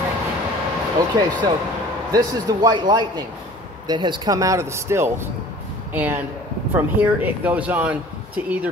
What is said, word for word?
Okay, so this is the white lightning that has come out of the stills, and from here it goes on to either